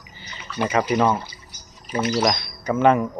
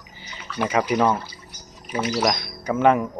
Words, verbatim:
นะครับพี่น้องลงอยู่ละกำลัง